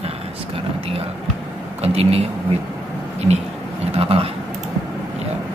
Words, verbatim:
Nah, sekarang tinggal continue with ini yang tengah-tengah.